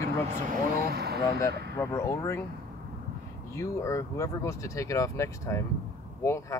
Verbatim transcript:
You can rub some oil around that rubber O-ring. You or whoever goes to take it off next time won't have